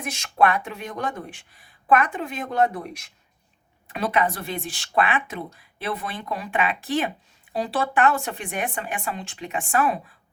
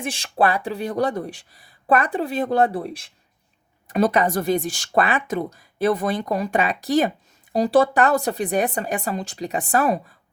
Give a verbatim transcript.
vezes quatro vírgula dois. quatro vírgula dois, no caso, vezes quatro, eu vou encontrar aqui um total, se eu fizer essa, essa multiplicação,